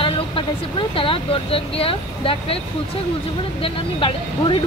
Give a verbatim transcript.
লোক পাঠাইছে পরে তারা দরজা গিয়া ডাক্তারে খুলছে খুলছে পরে দেন আমি ঘরে